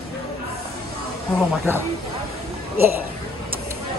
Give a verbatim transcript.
Oh my God. Yeah.